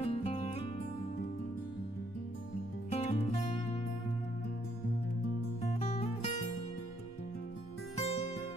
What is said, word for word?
(no speech)